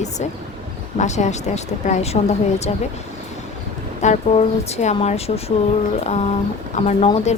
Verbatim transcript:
দিচ্ছে। বাসায় আসতে আসতে প্রায় সন্ধ্যা হয়ে যাবে। তারপর হচ্ছে আমার শ্বশুর আমার ননদের